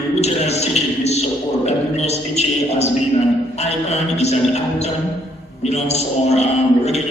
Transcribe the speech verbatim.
which has taken this support. Babylon's H A has been an icon, is an icon, you know, for um, regular